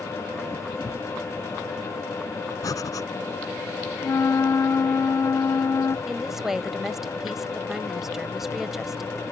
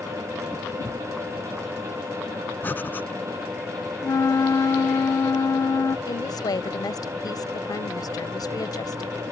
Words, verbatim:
In this way, the domestic peace of my master was readjusted.